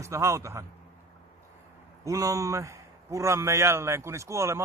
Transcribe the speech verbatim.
Hautahan. Unomme, puramme jälleen, kunis kuolema